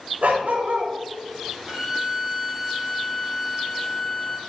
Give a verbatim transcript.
(no speech)